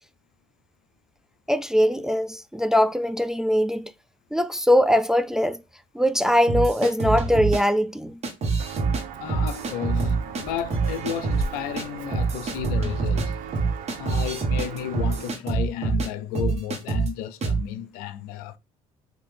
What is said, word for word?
It really is. The documentary made it look so effortless, which I know is not the reality. Uh, of course, but it was inspiring uh, to see the results. Uh, it made me want to try and uh, grow more than just a mint and uh,